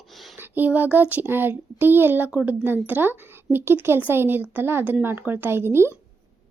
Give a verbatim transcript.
ಇವಾಗ ಚಿ ಟೀ ಎಲ್ಲ ಕುಡಿದ ನಂತರ ಮಿಕ್ಕಿದ ಕೆಲಸ ಏನಿರುತ್ತಲ್ಲ ಅದನ್ನು ಮಾಡ್ಕೊಳ್ತಾ ಇದ್ದೀನಿ.